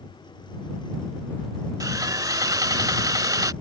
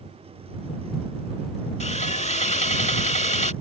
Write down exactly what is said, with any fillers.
(no speech)